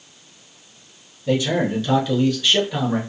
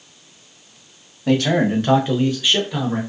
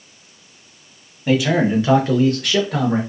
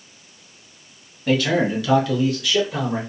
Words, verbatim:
They turned and talked to Lee's ship comrade.